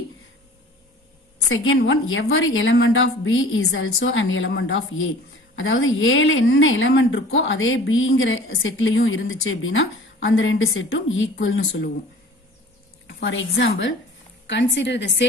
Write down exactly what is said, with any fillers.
Second one, every element of B is also an element of A. அதாவது A ல என்ன element இருக்கோ அதே Bங்கிற செட்லயும் இருந்துச்சு அப்படின்னா அந்த ரெண்டு செட்டும் ஈக்குவல்னு சொல்லுவோம். For example, consider the set